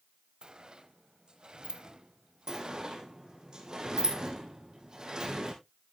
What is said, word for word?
(no speech)